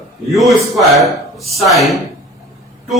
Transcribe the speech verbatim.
u square sin two